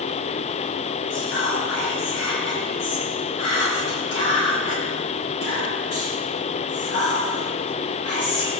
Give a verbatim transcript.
This always happens after dark. Don't fall asleep.